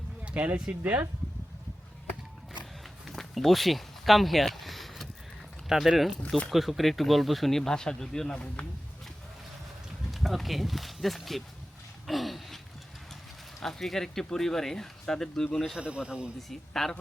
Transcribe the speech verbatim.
Can I sit there? বসি, come here. তাদের দুঃখ সুখের একটু গল্প শুনি, ভাষা যদিও না বুঝি। ওকে, জাস্ট কিপ। আফ্রিকার একটি পরিবারে তাদের দুই বোনের সাথে কথা বলতেছি। তার